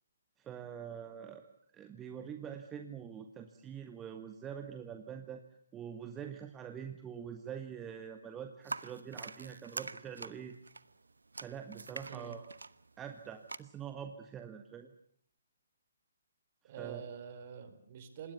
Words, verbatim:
ف بيوريك بقى الفيلم والتمثيل و- وازاي الراجل الغلبان ده و- وازاي بيخاف على بنته، وازاي آه، لما الواد حس الواد بيلعب بيها كان رد فعله ايه. فلا بصراحة مم. ابدع، تحس ان هو اب فعلا، فاهم. ف آه مش ده